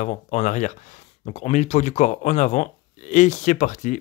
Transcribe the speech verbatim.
avant, en arrière. Donc on met le poids du corps en avant et c'est parti.